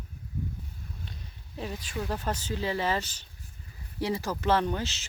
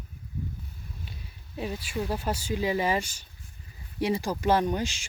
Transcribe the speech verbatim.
Evet, şurada fasulyeler yeni toplanmış.